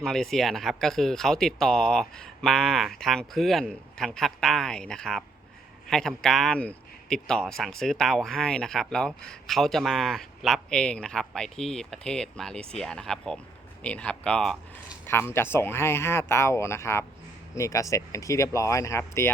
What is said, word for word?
มาเลเซียนะครับก็คือเขาติดต่อมาทางเพื่อนทางภาคใต้นะครับให้ทำการติดต่อสั่งซื้อเตาให้นะครับแล้วเขาจะมารับเองนะครับไปที่ประเทศมาเลเซียนะครับผมนี่นะครับก็ทำจะส่งให้ห้าเตานะครับนี่ก็เสร็จเป็นที่เรียบร้อยนะครับเตรียม